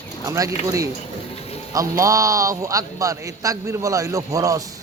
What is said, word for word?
আমরা কি করি? আল্লাহু আকবার, এই তাকবীর বলা হইল ফরজ।